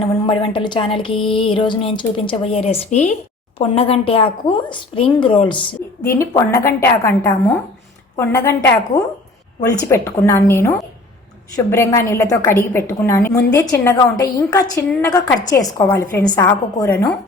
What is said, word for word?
ఉమ్మడి వంటలు ఛానల్కి ఈరోజు నేను చూపించబోయే రెసిపీ పొన్నగంటి ఆకు స్ప్రింగ్ రోల్స్. దీన్ని పొన్నగంటి ఆకు అంటాము. పొన్నగంటి ఆకు ఒలిచి పెట్టుకున్నాను. నేను శుభ్రంగా నీళ్ళతో కడిగి పెట్టుకున్నాను. ముందే చిన్నగా ఉంటే ఇంకా చిన్నగా కట్ చేసుకోవాలి ఫ్రెండ్స్ ఆకుకూరను.